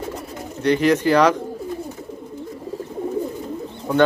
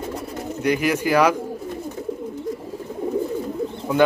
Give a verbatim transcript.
देखिए इसकी आँख।